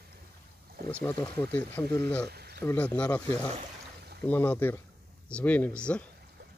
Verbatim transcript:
كما سمعتوا خوتي الحمد لله بلادنا راه فيها المناظر زوينين بزاف،